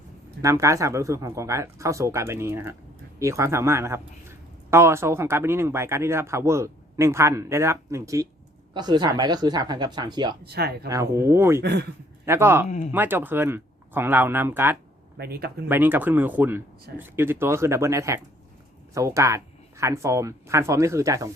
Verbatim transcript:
นำการ์ดสามใบสุดของกองการ์ดเข้าโซการ์ดใบนี้นะฮะอีกความสามารถนะครับต่อโซของการ์ดใบนี้หนึ่งใบการ์ดที่ได้รับ power หนึ่งพันได้รับหนึ่งคิก็คือสามใบก็คือสามพันกับสามคิอ่ะใช่ครับอ้าวโหแล้วก็เมื่อจบเทิร์นของเรานำการ์ดใบนี้กลับขึ้นใบนี้กลับขึ้นมือคุณสกิลติดตัวก็คือดับเบิลแอทแทคโซการ์ดทรานส์ฟอร์มทรานส์ฟอร์มนี่คือจ่ายสอง